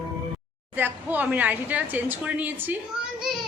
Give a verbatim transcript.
দেখো আমি নাইটিটা চেঞ্জ করে নিয়েছি।